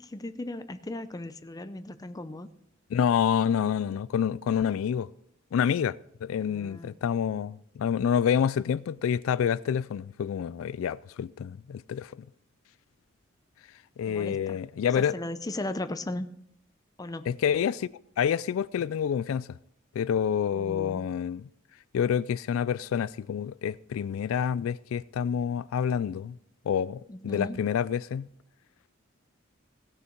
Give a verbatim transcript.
¿Que te tiras, has tirado con el celular mientras están con vos? No, no, no, no, no, con un, con un amigo, una amiga. En- Ah, estábamos, no, no nos veíamos hace tiempo, entonces yo estaba pegado al teléfono. Y fue como, "Oye, ya, pues suelta el teléfono. te molesta. Eh, ya, Entonces pero se lo decís a la otra persona. ¿O no? es que ahí así, ahí así porque le tengo confianza. Pero Mm, yo creo que si una persona así como es primera vez que estamos hablando, o de las ujú. primeras veces,